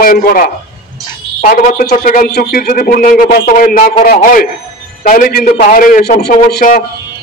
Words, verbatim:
বাস্তবায়ন করা। পার্বত্য চট্টগ্রাম চুক্তির যদি পূর্ণাঙ্গ বাস্তবায়ন না করা হয় তাহলে কিন্তু পাহাড়ের এসব সমস্যা